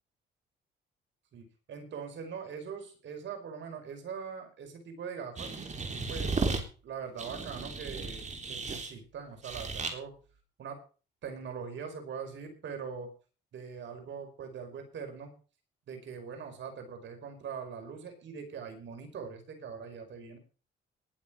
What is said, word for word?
Sí. Entonces, no, esos, esa, por lo menos, esa, ese tipo de gafas, pues, la verdad, bacano que, que, que existan. O sea, la verdad, eso, una tecnología, se puede decir, pero de algo, pues, de algo externo, de que, bueno, o sea, te protege contra las luces y de que hay monitores, de que ahora ya te vienen.